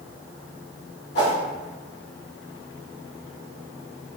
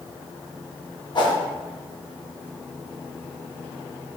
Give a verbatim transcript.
(no speech)